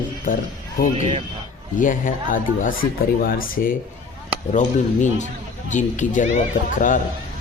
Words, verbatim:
पर होगी। यह आदिवासी परिवार से रॉबिन मिंज, जिनकी जलवा बरकरार